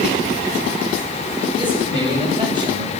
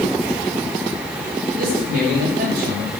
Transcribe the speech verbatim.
This is very intentional.